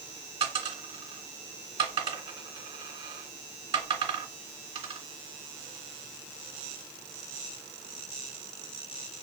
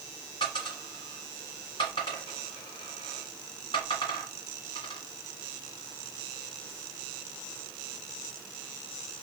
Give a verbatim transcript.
(no speech)